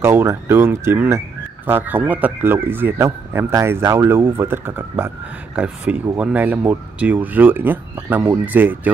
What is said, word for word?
câu này, trường chim này, và không có tật lỗi gì đâu. Em tài giao lưu với tất cả các bác. Cái phí của con này là một triệu rưỡi nhé. Bác nào muốn dễ chơi